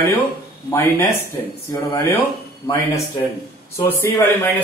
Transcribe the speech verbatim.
value minus ten. C value minus ten. So C value minus